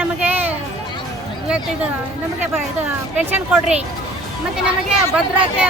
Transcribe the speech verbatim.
ನಮಗೆ ಇವತ್ತು ಇದು ನಮಗೆ ಇದು ಪೆನ್ಷನ್ ಕೊಡ್ರಿ, ಮತ್ತು ನಮಗೆ ಭದ್ರತೆ